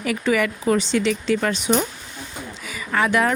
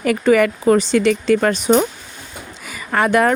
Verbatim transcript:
একটু অ্যাড করছি, দেখতেই পারছো। আদার